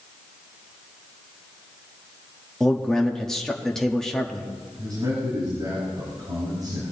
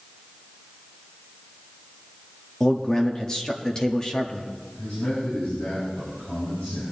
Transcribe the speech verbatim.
Old Granite had struck the table sharply. His method is that of common sense.